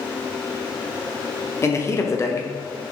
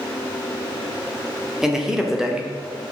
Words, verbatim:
In the heat of the day,